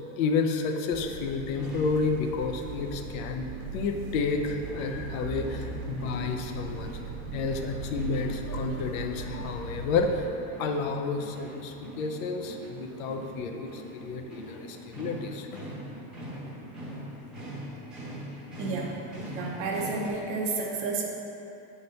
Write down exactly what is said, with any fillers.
Even success feels temporary because it can be taken away by someone else's achievements. Confidence, however, allows expectations without fear. It creates inner stability. Yeah, comparison makes success